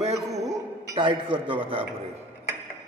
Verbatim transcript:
को टाइट कर दबा तापर